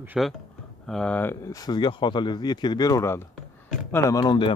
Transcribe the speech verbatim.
o'sha sizga xotirangizga yetkazib beraveradi. Mana mana unda